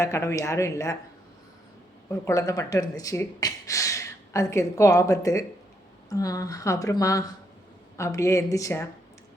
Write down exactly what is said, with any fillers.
கனவு யாரும் இல்லை, ஒரு குழந்தை மட்டும் இருந்துச்சு, அதுக்கு எதுக்கும் ஆபத்து. அப்புறமா அப்படியே எந்திரிச்சேன்.